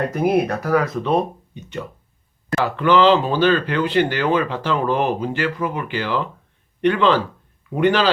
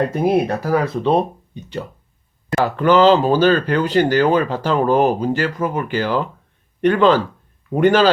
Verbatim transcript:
갈등이 나타날 수도 있죠. 자, 그럼 오늘 배우신 내용을 바탕으로 문제 풀어볼게요. 일 번, 우리나라